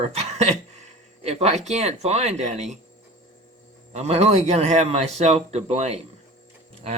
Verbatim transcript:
If I, if I can't find any, I'm only going to have myself to blame.